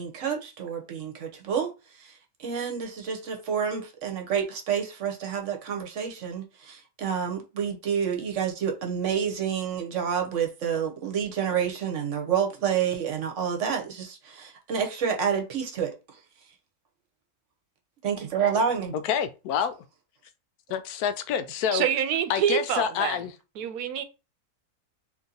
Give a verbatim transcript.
being coached or being coachable. And this is just a forum and a great space for us to have that conversation. Um, we do, you guys do an amazing job with the lead generation and the role play and all of that. It's just an extra added piece to it. Thank you for allowing me. Okay, well, that's that's good. So, so you need people. I guess I, I, you we need.